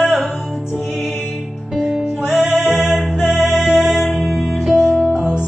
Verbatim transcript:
deep within. I'll